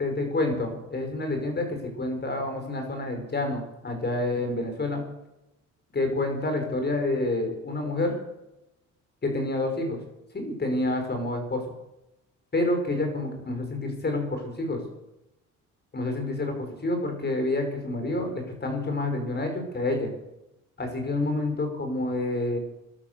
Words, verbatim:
Te, te cuento, es una leyenda que se cuenta, vamos, en una zona del llano, allá en Venezuela, que cuenta la historia de una mujer que tenía dos hijos, ¿sí? Tenía a su amado esposo, pero que ella como que comenzó a sentir celos por sus hijos, comenzó a sentir celos por sus hijos porque veía que su marido le prestaba mucho más atención a ellos que a ella. Así que en un momento como de